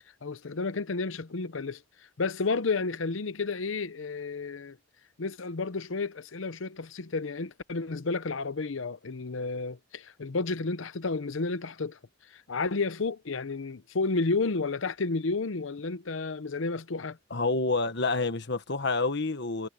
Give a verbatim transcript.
او استخدامك انت، ان هي مش هتكون مكلفه. بس برضو يعني خليني كده ايه، آه، نسال برضو شويه اسئله وشويه تفاصيل تانية. انت بالنسبه لك العربيه ال- البادجت اللي انت حاططها او الميزانيه اللي انت حاططها عاليه فوق، يعني فوق المليون ولا تحت المليون، ولا انت ميزانيه مفتوحه؟ هو لا، هي مش مفتوحة قوي،